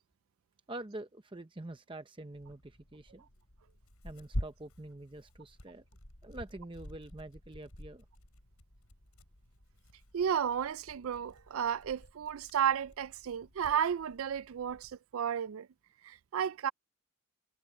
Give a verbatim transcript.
Or the fridge, you know, start sending notification. I mean, stop opening me just to stare. Nothing new will magically appear. Yeah, honestly, bro, uh, if food started texting, I would delete WhatsApp forever. I can't.